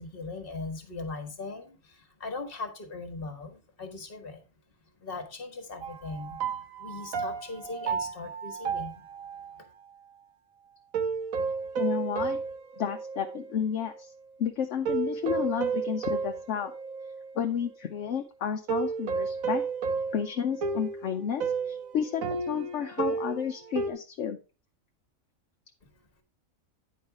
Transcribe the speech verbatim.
Healing is realizing I don't have to earn love, I deserve it. That changes everything. We stop chasing and start receiving. You know what? That's definitely yes. Because unconditional love begins with the self. When we treat ourselves with respect, patience, and kindness, we set the tone for how others treat us too.